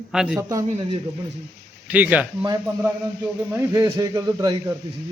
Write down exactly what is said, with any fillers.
ਹਾਂਜੀ ਸੱਤਾਂ ਮਹੀਨਿਆਂ ਦੀ ਗੱਭਣ ਸੀ। ਠੀਕ ਹੈ। ਮੈਂ ਪੰਦਰਾਂ ਦਿਨ ਚੋ ਕੇ ਮੈਂ ਵੀ ਫੇਰ ਛੇ ਕਿਲੋ ਡਰਾਈ ਕਰਤੀ ਸੀ।